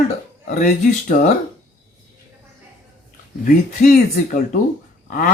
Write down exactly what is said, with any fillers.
register V three is equal to